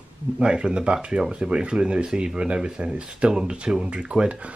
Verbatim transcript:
not including the battery obviously, but including the receiver and everything, it's still under two hundred quid.